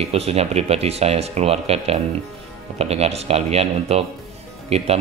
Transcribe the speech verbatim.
khususnya pribadi saya sekeluarga dan pendengar sekalian, untuk kita